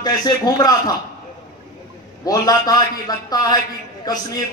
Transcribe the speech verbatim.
कैसे घूम रहा था, बोल रहा था कि लगता है कि कश्मीर